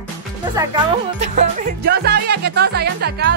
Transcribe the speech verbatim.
Nos sacamos mutuamente. Yo sabía que todos habían sacado